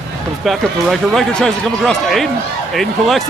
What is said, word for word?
Comes back up to Riker. Riker tries to come across to Aiden. Aiden collects it.